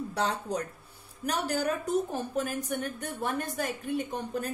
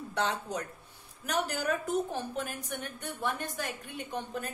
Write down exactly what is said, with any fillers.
backward. Now there are two components in it. The one is the acrylic component